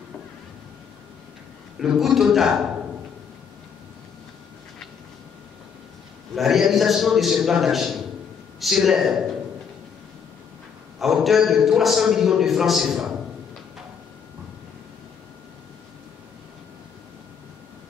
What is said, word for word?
Le coût total, la réalisation de ce plan d'action s'élève à hauteur de trois cents millions de francs C F A.